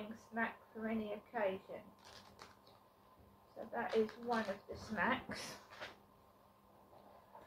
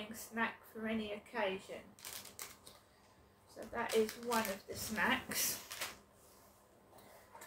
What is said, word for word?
snack for any occasion. So that is one of the snacks.